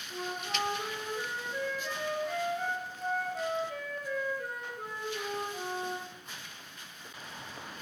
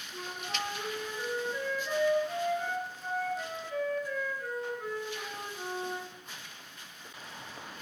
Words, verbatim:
(no speech)